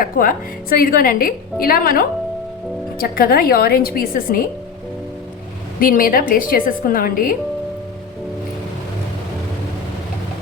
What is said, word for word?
తక్కువ. సో ఇదిగోనండి, ఇలా మనం చక్కగా ఈ ఆరెంజ్ పీసెస్ని దీని మీద ప్లేస్ చేసేసుకుందామండి.